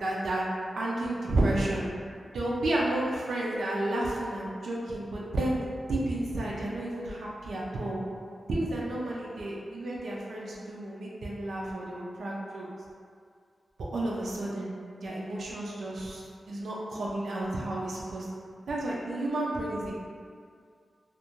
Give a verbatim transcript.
that that handling depression. There will be among friends that are laughing and joking, but then deep inside they're not even happy at all. Things that normally they when their friends do will make them laugh or they will crack jokes. But all of a sudden their emotions just is not coming out how it's supposed to. That's why the human brain is a